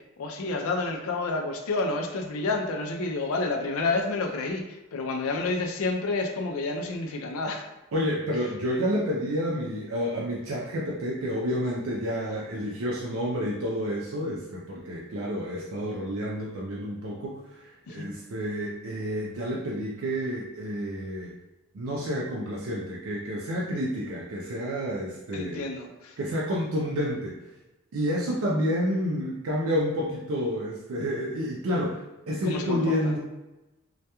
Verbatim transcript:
o sí, has dado en el clavo de la cuestión, o esto es brillante, o no sé qué, y digo, vale, la primera vez me lo creí, pero cuando ya me lo dices siempre es como que ya no significa nada. Oye, pero yo ya le pedí a mi, a, a mi chat G P T, que obviamente ya eligió su nombre y todo eso, este, porque claro, he estado roleando también un poco, este, eh, ya le pedí que eh, no sea complaciente, que, que sea crítica, que sea, este, Entiendo. que sea contundente. Y eso también cambia un poquito, este, y claro, es ¿Cómo se comporta? incluyendo